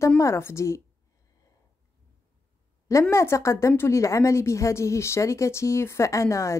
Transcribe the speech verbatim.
تم رفضي. لما تقدمت للعمل بهذه الشركة فأنا